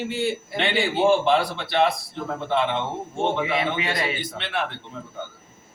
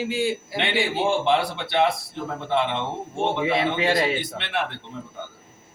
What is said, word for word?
भी नहीं नहीं वो बारह सौ पचास जो मैं बता रहा हूँ वो बता रहा हूँ, इसमें ना देखो मैं बता रहा हूँ